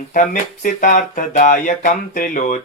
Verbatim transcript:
कंठमीप्सितार्थदायकं त्रिलोचनम्